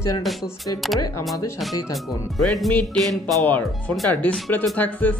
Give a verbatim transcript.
চ্যানেলটা সাবস্ক্রাইব করে আমাদের সাথেই থাকুন। Redmi টেন পাওয়ার ফোনটার ডিসপ্লেতে থাকছে